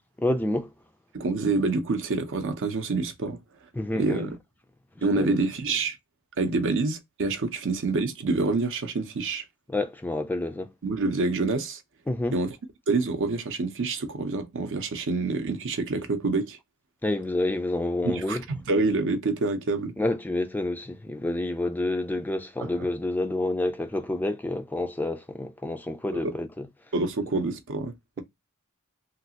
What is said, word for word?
Ouais, dis-moi. Et qu'on faisait, bah, du coup, tu sais, la course de natation, c'est du sport Mmh et oui. heu et on avait des fiches avec des balises et à chaque fois que tu finissais une balise, tu devais revenir chercher une fiche. Ouais, je me rappelle de ça. Moi, je le faisais avec Jonas et Mmh on finit une balise, on revient chercher une fiche, sauf qu'on revient on revient chercher une une fiche avec la clope au bec. Ah, ils vous a ils vous ont Du coup, embrouillé? Tari, il avait pété un câble. Ouais, tu m'étonnes aussi. Il voit il voit deux deux gosses, enfin deux gosses, deux ados revenir avec la clope au bec, heu, pendant sa son pendant son quad, ça devait pas être, Pendant son cours de sport, ouais.